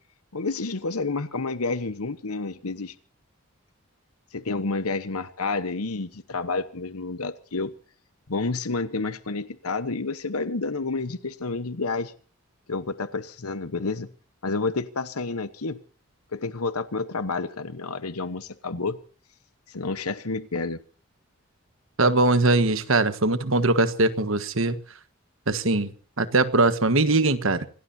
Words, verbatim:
Vamos ver se a gente consegue marcar uma viagem junto, né? Às vezes você tem alguma viagem marcada aí de trabalho para o mesmo lugar do que eu. Vamos se manter mais conectado e você vai me dando algumas dicas também de viagem que eu vou estar precisando, beleza? Mas eu vou ter que estar saindo aqui, porque eu tenho que voltar pro meu trabalho, cara. Minha hora de almoço acabou, senão o chefe me pega. Tá bom, Isaías, cara, foi muito bom trocar essa ideia com você. Assim, até a próxima. Me liguem, cara.